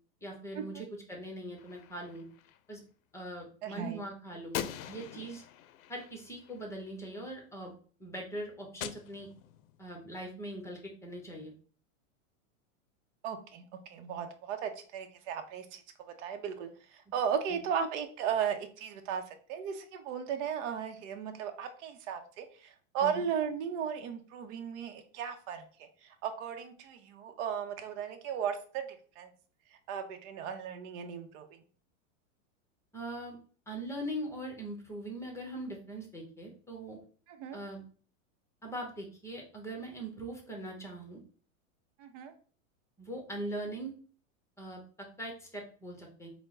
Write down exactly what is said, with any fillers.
या फिर हुँ, मुझे हुँ। कुछ करने नहीं है तो मैं खा लूँ, बस अ, मन हुआ राइट। खा लूँ। ये चीज़ हर किसी को बदलनी चाहिए और अ, बेटर ऑप्शंस अपनी अ, लाइफ में इनकलकेट करने चाहिए। Okay, okay. बहुत, बहुत अच्छी तरीके से आपने इस चीज़ को बताया, बिल्कुल। अ, ओके, हुँ, तो आप एक अ, एक चीज़ बता सकते हैं जैसे कि बोलते हैं अ, हे मतलब आपके हिसाब से और हुँ, लर्निंग और इम्प्रूविंग में क्या फ़र्क है? अकॉर्डिंग टू यू अ, मतलब होता है ना कि what's the difference a, between a, learning and improving? A, unlearning और इम्प्रूविंग में अगर हम डिफरेंस देखें तो हुँ, हुँ। अ, अब आप देखिए अगर मैं इम्प्रूव करना चाहूँ, हुँ, हुँ। वो अनलर्निंग अ, तक का एक स्टेप बोल सकते हैं।